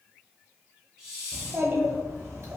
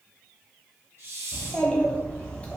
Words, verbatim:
Salut.